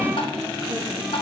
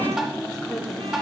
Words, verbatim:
(no speech)